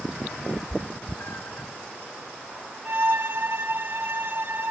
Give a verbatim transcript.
(no speech)